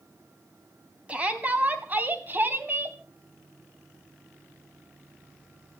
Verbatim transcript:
Ten dollars? Are you kidding me?